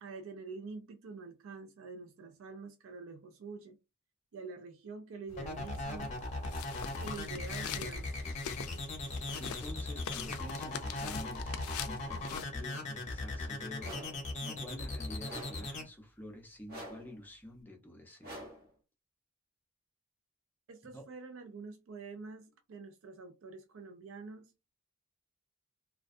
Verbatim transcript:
a detener el ímpetu no alcanza, de nuestras almas que a lo lejos huyen, y a la región que lo idealiza, el ideal de igual la realidad arranca sus flores sin igual ilusión de tu deseo. Estos No, fueron algunos poemas de nuestros autores colombianos.